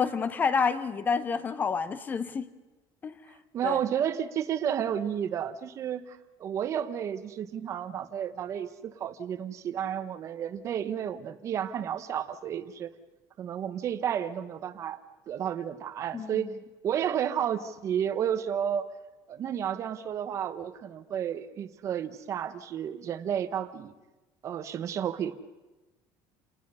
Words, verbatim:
什么太大意义，但是很好玩的事情。没有，我觉得这这些是很有意义的，就是我也会就是经常脑在脑袋里思考这些东西。当然，我们人类因为我们力量太渺小，所以就是可能我们这一代人都没有办法得到这个答案，所以我也会好奇。我有时候，那你要这样说的话，我可能会预测一下，就是人类到底呃什么时候可以